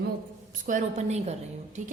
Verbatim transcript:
मैं square open नहीं कर रही हूँ, ठीक है।